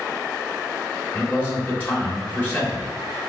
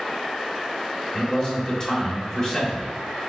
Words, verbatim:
It wasn't the time for sentiment.